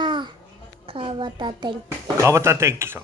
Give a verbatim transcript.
川端天気。川端天気さん。